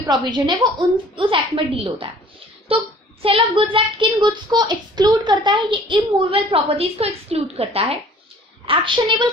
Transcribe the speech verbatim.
Provision है वो उन उस एक्ट में डील होता है। तो सेल ऑफ गुड्स एक्ट किन गुड्स को एक्सक्लूड करता है? ये इमूवेबल प्रॉपर्टीज को एक्सक्लूड करता है। एक्शनेबल